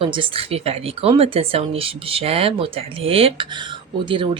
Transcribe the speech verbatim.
تكون ديست خفيفه عليكم. ما تنساونيش بجيم وتعليق وديروا